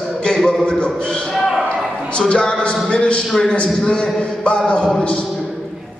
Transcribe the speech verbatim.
gave up the ghost. So John is ministering as he's led by the Holy Spirit.